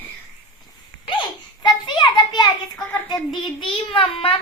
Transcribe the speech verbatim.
सबसे ज्यादा प्यार किसको करते हो? दीदी, मम्मा,